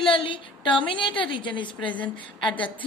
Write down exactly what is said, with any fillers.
Similarly, terminator region is present at the